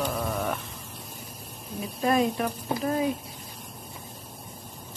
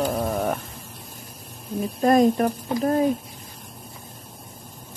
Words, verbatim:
Uh, init day, trap ko day.